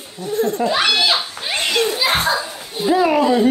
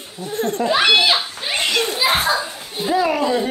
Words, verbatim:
Get over here!